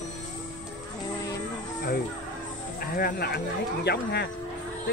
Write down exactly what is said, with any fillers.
Ừ, à, anh là anh ấy cũng giống ha.